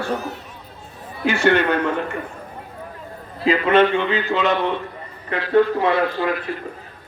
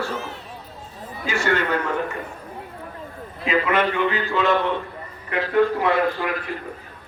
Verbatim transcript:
इसलिए मैं मना करता, ये अपना जो भी थोड़ा बहुत कष्ट तुम्हारा सुरक्षित